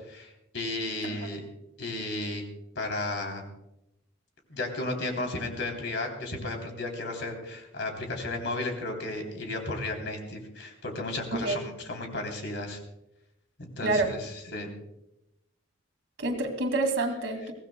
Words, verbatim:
Y, y para, ya que uno tiene conocimiento en React, yo si por ejemplo un día quiero hacer aplicaciones móviles, creo que iría por React Native, porque muchas cosas son, son muy parecidas. Claro, Entonces, sí. qué, inter- qué interesante.